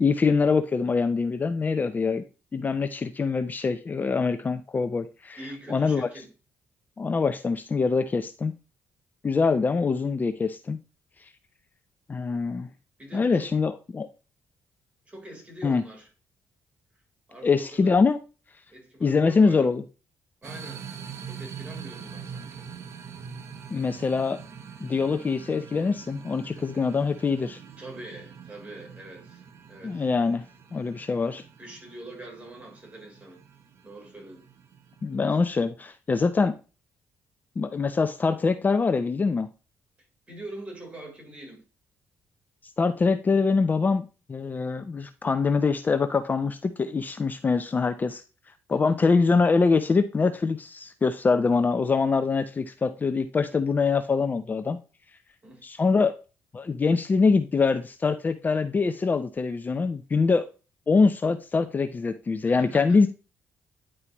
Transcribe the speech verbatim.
İyi filmlere bakıyordum IMDb'den. Neydi adı ya? Bilmem ne çirkin ve bir şey. Amerikan Cowboy. İyi, kötü, Ona bir baş... çirkin. Ona başlamıştım. Yarıda kestim. Güzeldi ama uzun diye kestim. Ee, Bir de öyle çok, şimdi o- çok eskidi Hı. onlar. Artık o eskidi kadar ama etki izlemesi mi bırakmıyorlar. zor oldu? Aynen. Çok etkilenmiyorum ben sanki. Mesela diyalog iyiyse etkilenirsin. on iki Kızgın Adam hep iyidir. Tabii, tabii, evet. Evet. Yani öyle bir şey var. Güçlü diyalog her zaman hapseder insanı. Doğru söyledin. Ben onu şey ya zaten ba- mesela Star Trek'ler var ya bildin mi? Biliyorum da çok hakim değilim. Star Trek'leri benim babam eee, pandemide işte eve kapanmıştık ya işmiş mevzusuna herkes. Babam televizyonu ele geçirip Netflix gösterdim ona. O zamanlarda Netflix patlıyordu. İlk başta bu ne ya falan oldu adam. Hı. Sonra gençliğine gitti verdi. Star Trek'lerle bir esir aldı televizyonu. Günde on saat Star Trek izletti bize. Yani kendi